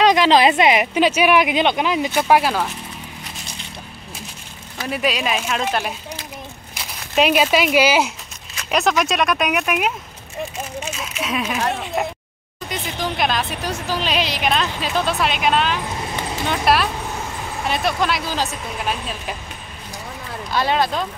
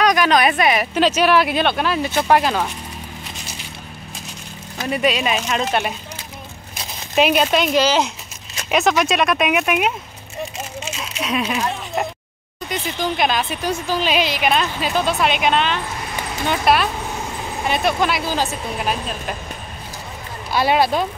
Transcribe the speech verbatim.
Gano ese, tina cerah ke nyelok kana, ini copa gano. Ini deh ini, haru tale. Tengge tengge, esa pecel ka tengge tengge. Situng kana, situng situng lehi kana, neto to sari kana, nota, neto kona gue no situng kana nyelte. Alar ado.